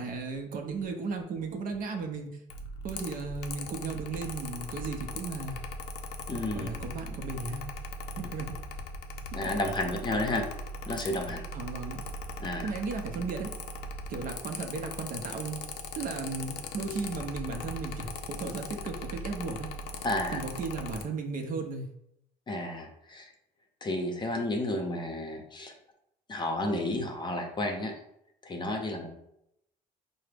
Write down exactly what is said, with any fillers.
còn những người cũng làm cùng mình cũng đang ngã về mình. Thôi thì uh, mình cùng nhau đứng lên, cái gì thì cũng là, ừ. là có bạn có mình đã đồng hành với nhau đấy ha, nó sự đồng hành. À, vâng. À. Em nghĩ là phải phân biệt đấy, kiểu lạc quan thật với lạc quan giả tạo, tức là đôi khi mà mình bản thân mình kiểu phẫu thuật rất tích cực của cái ép buộc, à. thì có khi làm bản thân mình mệt hơn rồi. À, thì theo anh những người mà họ nghĩ họ lạc quan á thì nó chỉ là